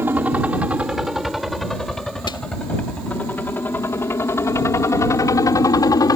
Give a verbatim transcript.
(no speech)